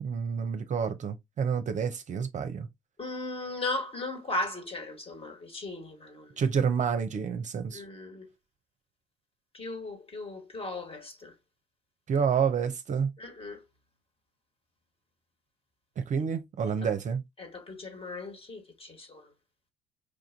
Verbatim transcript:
Mm, non mi ricordo. Erano tedeschi, o sbaglio? Mm, no, non quasi, cioè, insomma, vicini, ma non... Cioè germanici, nel senso. Mm, più, più, più a ovest. Più a ovest. Mm-mm. E quindi? E, do- Olandese? e dopo i germanici che ci sono?